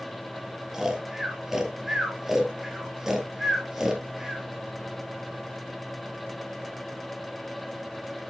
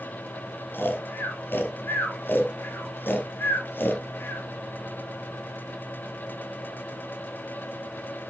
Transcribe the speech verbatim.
(no speech)